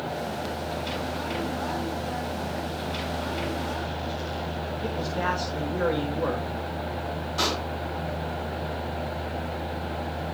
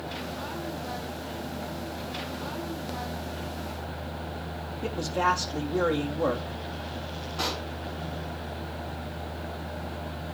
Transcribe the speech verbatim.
It was vastly wearying work.